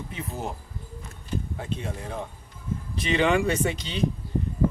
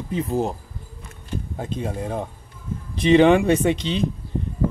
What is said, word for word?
pivô. Aqui, galera, ó. Tirando esse aqui,